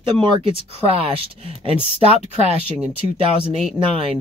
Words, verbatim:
the markets crashed and stopped crashing in two thousand eight nine,